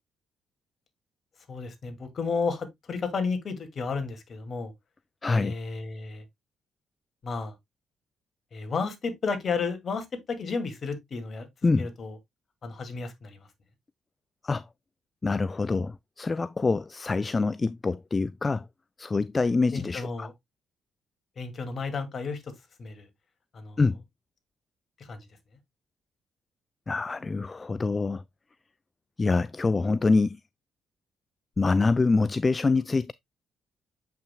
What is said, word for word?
そうですね、僕もは取り掛かりにくい時はあるんですけども、はい。ええ、まあ、え、ワンステップだけやるワンステップだけ準備するっていうのをや続けるうん。と、あの、始めやすくなりますね。あ、なるほど。それはこう、最初の一歩っていうか、そういったイメージ勉でしょうか？強の勉強の前段階を一つ進める、あうん。の、って感じですね。なるほど。いや、今日はほんとに学ぶモチベーションについて